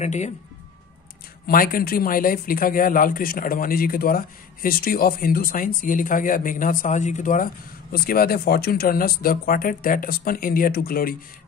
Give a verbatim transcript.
है my country my life लिखा गया लाल कृष्ण अडवाणी जी के द्वारा। हिस्ट्री ऑफ हिंदू साइंस ये लिखा गया मेघनाथ शाह जी के द्वारा। उसके बाद है Fortune Turners the quartet that spun India to glory,